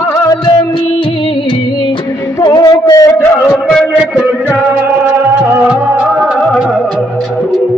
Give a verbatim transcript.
आलमी तो को जा मन को जा।